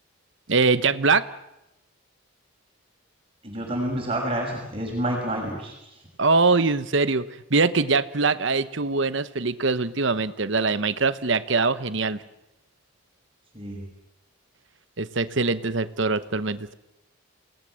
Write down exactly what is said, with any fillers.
Eh, Jack Black. Y yo también pensaba que era ese, es Mike Myers. Oh, en serio. Mira que Jack Black ha hecho buenas películas últimamente, ¿verdad? La de Minecraft le ha quedado genial. Sí. Está excelente ese actor actualmente.